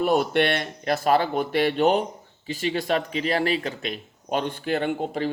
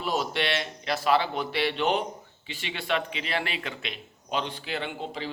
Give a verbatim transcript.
होते हैं या सारक होते हैं जो किसी के साथ क्रिया नहीं करते और उसके रंग को